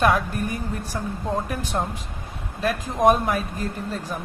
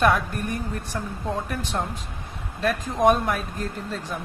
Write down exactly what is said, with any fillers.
start dealing with some important sums that you all might get in the exam.